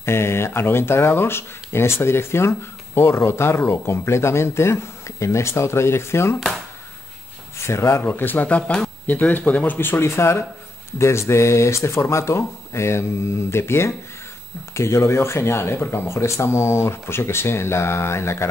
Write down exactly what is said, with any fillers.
eh, a noventa grados en esta dirección o rotarlo completamente en esta otra dirección, cerrar lo que es la tapa y entonces podemos visualizar desde este formato eh, de pie, que yo lo veo genial, ¿eh? Porque a lo mejor estamos, pues yo que sé, en la, en la cara